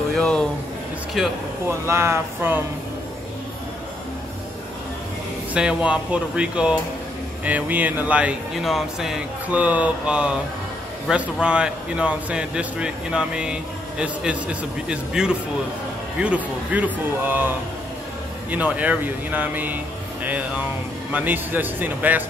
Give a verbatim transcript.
Yo, yo, it's Kip reporting live from San Juan, Puerto Rico, and we in the, like, you know what I'm saying, club, uh, restaurant, you know what I'm saying, district, you know what I mean? It's it's it's a it's beautiful, beautiful, beautiful, uh, you know, area, you know what I mean? And um, my niece said she seen a basketball.